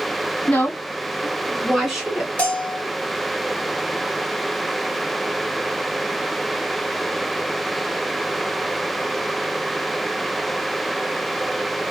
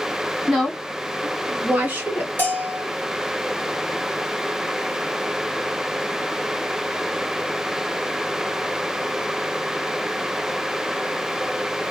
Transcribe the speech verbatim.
No. Why should it?